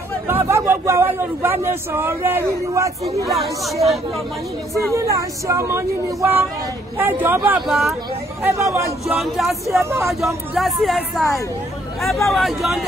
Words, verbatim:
Bàbá gbogbo àwọn Yorùbá nation ọ̀rẹ́ yín ni wá tí yín là ń ṣe tí yín là ń ṣe ọmọ yín ni wá ẹ jọ̀ọ́ bàbá ẹ bá wa yọ̀ǹda sí ẹ bá wa yọ̀ǹda sí ẹ sáì ẹ bá wa yọ̀ǹda.